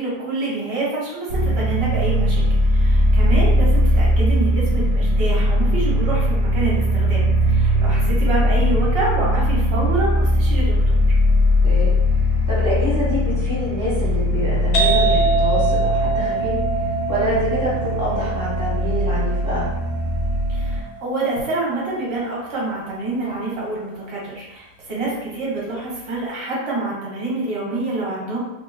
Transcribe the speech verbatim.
لكل جهاز عشان بس تتجنبي أي مشاكل. كمان لازم تتأكدي إن جسمِك مرتاح ومفيش جروح في مكان الاستخدام. لو حسيتِ بقى بأي وجع وقفي فورًا واستشيري دكتور. أوكي. طب الأجهزة دي بتفيد الناس اللي بيبقى تمرينهم يعني متوسط أو حتى خفيف ولا نتيجتها بتكون أوضح مع التمرين العنيف بقى؟ هو تأثيرها عامةً بيبان أكتر مع التمارين العنيفة أو المتكرر، بس ناس كتير بتلاحظ فرق حتى مع التمارين اليومية لو عندهم